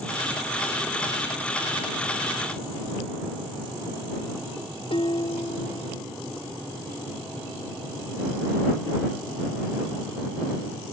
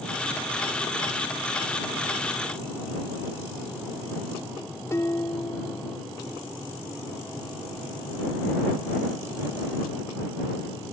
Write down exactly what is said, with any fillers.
(no speech)